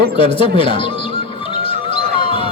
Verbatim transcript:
कर्ज फेडा.